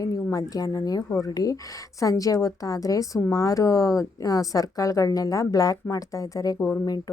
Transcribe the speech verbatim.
ನೀವು ಮಧ್ಯಾಹ್ನನೇ ಹೊರಡಿ. ಸಂಜೆ ಹೊತ್ತಾದರೆ ಸುಮಾರು ಸರ್ಕಲ್ಗಳನ್ನೆಲ್ಲ ಬ್ಲ್ಯಾಕ್ ಮಾಡ್ತಾ ಇದ್ದಾರೆ ಗೌರ್ಮೆಂಟು.